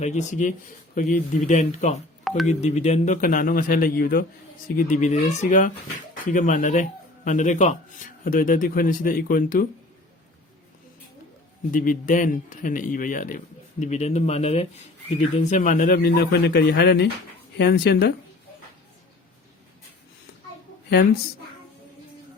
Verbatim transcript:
dividend ko kogi dividend do kanano ngasai lagi do sigi dividend siga siga manare manare ko ado idadi khone sida equal to dividend hane iba yare dividend manare dividend se manare abnina khone kari harani hence and the hence